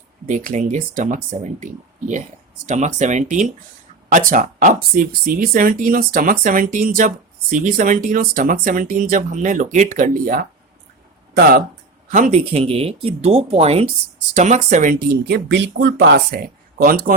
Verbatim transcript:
देख लेंगे stomach seventeen, ये है स्टमक सेवनटीन। अच्छा, अब सी वी सेवनटीन और स्टमक सेवनटीन जब सी वी सेवनटीन और स्टमक सेवनटीन जब हमने लोकेट कर लिया, तब हम देखेंगे कि दो पॉइंट्स स्टमक सेवनटीन के बिल्कुल पास है। कौन कौन